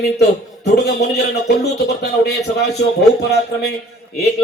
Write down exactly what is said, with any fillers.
ನಿಂತು ತುಡುಗ ಮುನಿಜರನ್ನು ಕೊಲ್ಲುತ್ತ ಬರ್ತಾನೆ ಒಡೆಯ ಸದಾಶಿವ ಬಹುಪರಾಕ್ರಮೆ ಏಕ